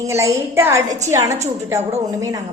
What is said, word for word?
நீங்க லைட்டா அடிச்சு அணைச்சு விட்டுட்டா கூட ஒண்ணுமே நாங்க